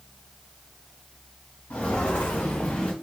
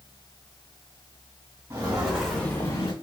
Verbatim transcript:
(no speech)